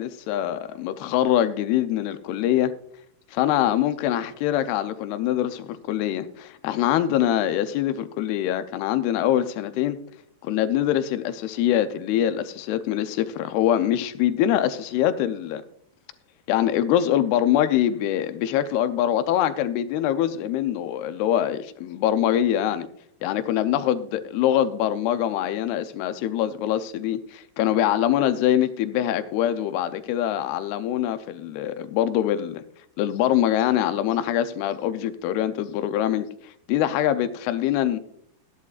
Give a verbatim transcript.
لسه متخرج جديد من الكلية. فأنا ممكن أحكي لك على اللي كنا بندرسه في الكلية. احنا عندنا يا سيدي في الكلية كان عندنا أول سنتين كنا بندرس الأساسيات، اللي هي الأساسيات من الصفر. هو مش بيدينا أساسيات ال... يعني الجزء البرمجي ب... بشكل أكبر. هو طبعا كان بيدينا جزء منه اللي هو برمجية يعني يعني كنا بناخد لغة برمجة معينة اسمها سي بلس بلس. دي كانوا بيعلمونا ازاي نكتب بها أكواد، وبعد كده علمونا في ال... برضه بال... للبرمجة يعني علمونا حاجة اسمها الأوبجكت أورينتد بروجرامينج. دي ده حاجة بتخلينا